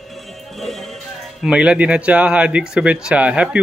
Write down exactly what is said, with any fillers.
महिला दिनाच्या हार्दिक शुभेच्छा. हॅपी